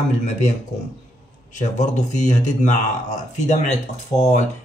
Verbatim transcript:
ما بينكم. شايف برضو في هتدمع في دمعة أطفال،